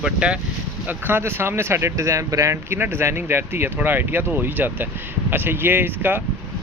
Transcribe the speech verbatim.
बट्टा है। अखा के सामने साढ़े डिज़ाइन ब्रांड की ना डिज़ाइनिंग रहती है, थोड़ा आइडिया तो हो ही जाता है। अच्छा ये इसका